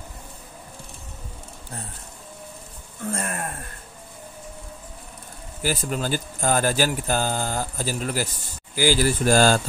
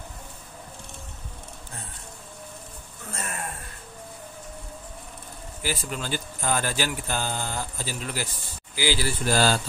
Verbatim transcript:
Nah, nah. Oke, sebelum lanjut ada azan, kita azan dulu guys. Oke, jadi sudah